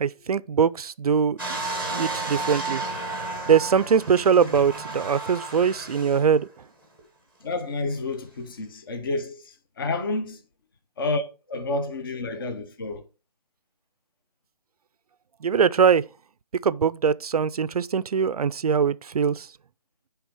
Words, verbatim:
I think books do it differently. There's something special about the author's voice in your head. That's a nice way to put it. I guess I haven't uh about reading like that before. Give it a try. Pick a book that sounds interesting to you and see how it feels.